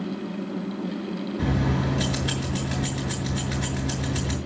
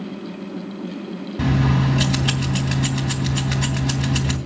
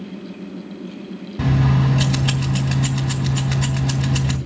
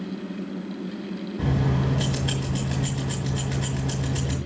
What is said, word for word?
(no speech)